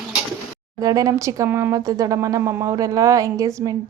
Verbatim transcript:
ಗಡೆ ನಮ್ಮ ಚಿಕ್ಕಮ್ಮ ಮತ್ತು ದೊಡ್ಡಮ್ಮ ನಮ್ಮಮ್ಮ ಅವರೆಲ್ಲ ಎಂಗೇಜ್ಮೆಂಟ್